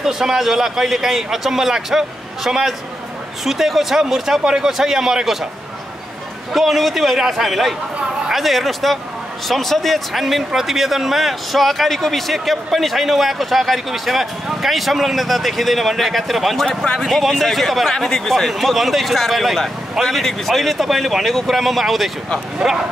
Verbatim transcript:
तो समाज होला कहिलेकाहीँ अचम्म लाग्छ समाज सुतेको छ मुर्छा परेको छ या मरेको छ त्यो अनुभूति भइरहेछ हामीलाई। आज हेर्नुस् त संसदीय छानबिन प्रतिवेदनमा सहकारीको विषय के पनि छैन, उहाँको सहकारीको विषयमा कहीँ संलग्नता देखिँदैन भनेर एकातिर भन्छ। म भन्दैछु तपाईँलाई म भन्दैछु तपाईँलाई अहिले अहिले तपाईँले भनेको कुरामा म आउँदैछु र